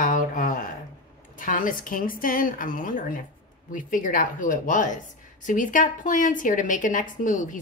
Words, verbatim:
about uh, Thomas Kingston. I'm wondering if we figured out who it was. So he's got plans here to make a next move. He's